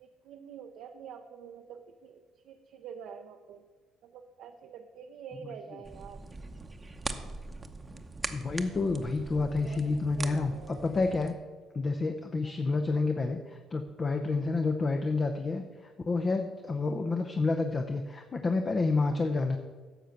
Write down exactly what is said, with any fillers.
यकीन नहीं होता है अपनी आँखों में, मतलब इतनी अच्छी-अच्छी जगह है वहाँ पे, मतलब ऐसे लगता है कि यहीं रह जाए यार। वही तो वही तो बात है, इसीलिए तो मैं कह रहा हूँ। अब पता है क्या है, जैसे अभी शिमला चलेंगे पहले, तो टॉय ट्रेन से ना, जो टॉय ट्रेन जाती है वो शायद वो मतलब शिमला तक जाती है, बट हमें पहले हिमाचल जाना है।